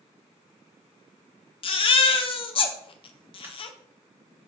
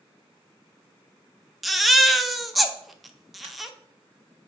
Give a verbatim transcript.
(no speech)